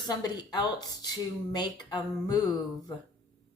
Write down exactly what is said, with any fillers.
somebody else to make a move